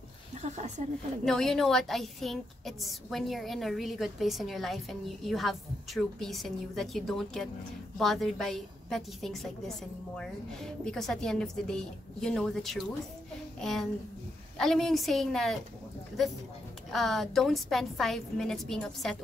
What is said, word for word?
Nakakaasar na talaga. No, you know what? I think it's when you're in a really good place in your life and you, you have true peace in you that you don't get bothered by petty things like this anymore. Because at the end of the day, you know the truth. And alam mo yung saying na, the, uh, don't spend five minutes being upset